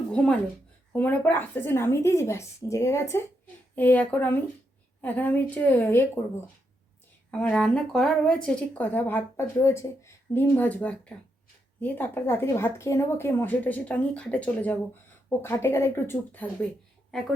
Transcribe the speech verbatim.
ঘুমানো ঘুমানোর পর আস্তে আস্তে নামিয়ে দিয়েছি, ব্যাস জেগে গেছে। এই এখন আমি এখন আমি হচ্ছে ইয়ে করবো, আমার রান্না করা রয়েছে ঠিক কথা, ভাত ফাত রয়েছে, ডিম ভাজবো একটা, দিয়ে তারপরে তাড়াতাড়ি ভাত খেয়ে নেবো, খেয়ে মশারি টশারি টাঙিয়ে খাটে চলে যাব। ও খাটে গেলে একটু চুপ থাকবে। এখন